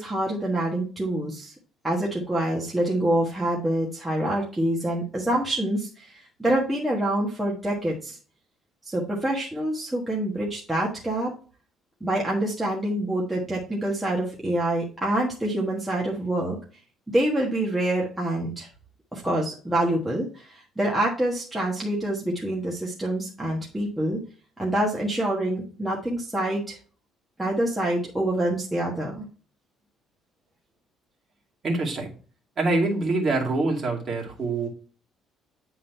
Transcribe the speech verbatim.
harder than adding tools, as it requires letting go of habits, hierarchies, and assumptions that have been around for decades. So, professionals who can bridge that gap by understanding both the technical side of A I and the human side of work, they will be rare and, of course, valuable. They'll act as translators between the systems and people, and thus ensuring nothing side, neither side overwhelms the other. Interesting. And I even believe there are roles out there who